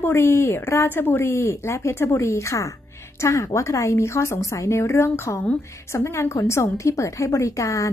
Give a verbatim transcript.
บุรีราชบุรีและเพชรบุรีค่ะถ้าหากว่าใครมีข้อสงสัยในเรื่องของสำนักงานขนส่งที่เปิดให้บริการ